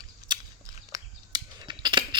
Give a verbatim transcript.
(no speech)